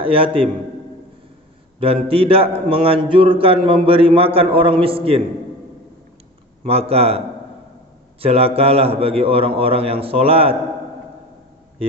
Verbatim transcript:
yatim dan tidak menganjurkan memberi makan orang miskin, maka celakalah bagi orang-orang yang salat